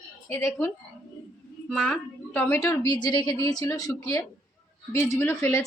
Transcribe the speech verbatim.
এই দেখুন মা টমেটোর বীজ রেখে দিয়েছিল শুকিয়ে, বীজগুলো ফেলেছে।